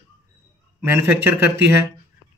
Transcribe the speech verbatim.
Manufacture करती है।